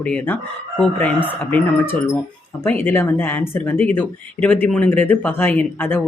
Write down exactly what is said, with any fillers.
கூடியதான் கோப்ரைம்ஸ் அப்படின்னு நம்ம சொல்லுவோம். அப்போ இதில் வந்து ஆன்சர் வந்து இது இருபத்தி மூணுங்கிறது பகா எண், அதை